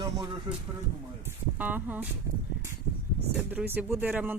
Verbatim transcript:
Я може щось придумаю. Ага. Все, друзі, буде ремонт.